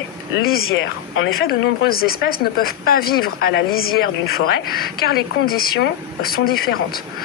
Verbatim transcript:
Lisière. En effet, de nombreuses espèces ne peuvent pas vivre à la lisière d'une forêt car les conditions sont différentes.